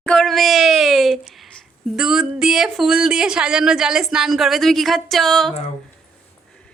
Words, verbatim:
করবে দুধ দিয়ে ফুল দিয়ে সাজানো জলে স্নান করবে। তুমি কি খাচ্ছ?